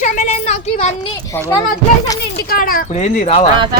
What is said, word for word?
ఇష్టమే లేదు నాకు ఇవన్నీ. నన్ను వదిలేసండి ఇంటికాడ. ఇప్పుడు ఏంది రావా?